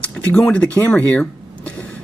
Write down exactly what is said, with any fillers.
if you go into the camera here,